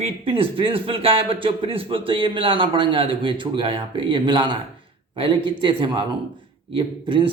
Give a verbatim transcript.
Principal का है बच्चों, प्रिंसिपल तो ये मिलाना पड़ेगा, देखो ये छूट गया यहाँ पे, ये मिलाना है। पहले कितने थे मालूम, ये प्रिंस